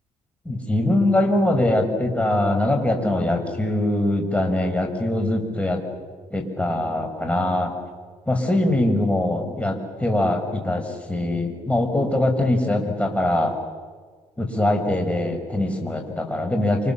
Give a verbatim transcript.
自分が今までやってた、長くやってたのは野球だね。野球をずっとやってたかな。まあ、スイミングもやってはいたし、まあ、弟がテニスやってたから、打つ相手でテニスもやってたから、でも野球